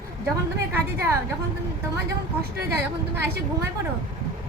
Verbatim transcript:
যখন তুমি কাজে যাও, যখন তুমি তোমার যখন কষ্ট হয়ে যায়, যখন তুমি এসে ঘুমায় পড়ো,